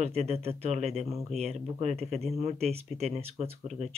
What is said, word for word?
Bucură-te, dătătorule de mângâieri, bucură-te că din multe ispite ne scoți cu rugăciuni.